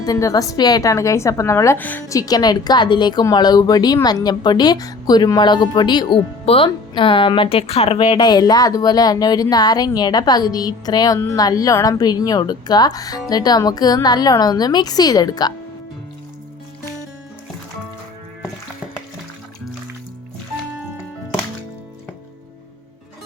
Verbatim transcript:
ഇതിൻ്റെ റെസിപ്പി ആയിട്ടാണ് ഗൈസ്. അപ്പോൾ നമ്മൾ ചിക്കൻ എടുക്കുക, അതിലേക്ക് മുളക് പൊടി, മഞ്ഞൾപ്പൊടി, കുരുമുളക് പൊടി, ഉപ്പ്, മറ്റേ കറുവയുടെ ഇല, അതുപോലെ തന്നെ ഒരു നാരങ്ങയുടെ പകുതി, ഇത്രയും ഒന്ന് നല്ലോണം പിഴിഞ്ഞു കൊടുക്കുക. എന്നിട്ട് നമുക്ക് നല്ലോണം ഒന്ന് മിക്സ് ചെയ്തെടുക്കാം.